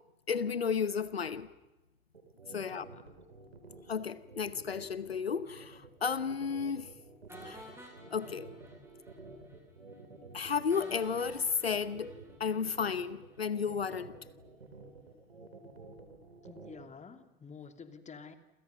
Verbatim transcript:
it'll be no use of mine. So yeah. Okay, next question for you. Um okay. Have you ever said I'm fine when you weren't? Yeah, most of the time.